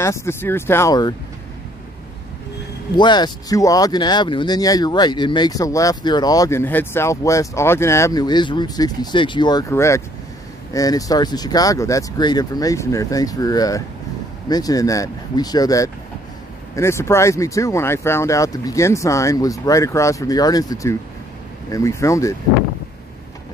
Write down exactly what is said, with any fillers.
past the Sears Tower west to Ogden Avenue. And then, yeah, you're right. It makes a left there at Ogden, head southwest. Ogden Avenue is Route sixty-six. You are correct. And it starts in Chicago. That's great information there. Thanks for uh, mentioning that. We show that. And it surprised me, too, when I found out the Begin sign was right across from the Art Institute. And we filmed it.